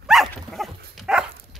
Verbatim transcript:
(no speech)